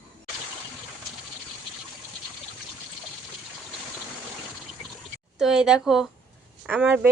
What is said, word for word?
তো এই দেখো আমার